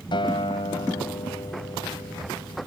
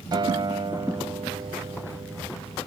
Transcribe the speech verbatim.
(no speech)